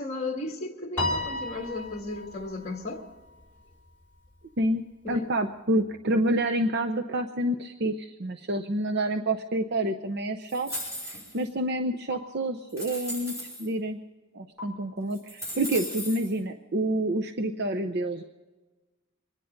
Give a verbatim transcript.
nada disso e que diga para continuares a fazer o que estavas a pensar. Sim, é pá, porque trabalhar em casa está a ser muito fixe, mas se eles me mandarem para o escritório também é chato, mas também é muito chato se eles uh, me despedirem, eles tentam com o outro. Porquê? Porque imagina, o, o escritório deles